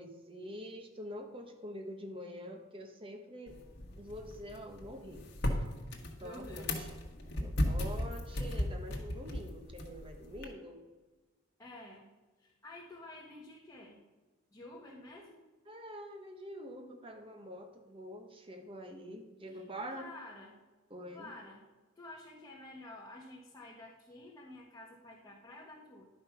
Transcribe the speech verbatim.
Existo, não conte comigo de manhã, porque eu sempre vou dizer, ó, morri. Então, não conte, ainda mais no domingo, porque quando vai domingo. É. Aí tu vai vir de quê? De Uber mesmo? É, vem de Uber, pego uma moto, vou, chego aí, digo, bora? Clara, Oi. Clara, tu acha que é melhor a gente sair daqui da minha casa pra ir pra praia ou da tua?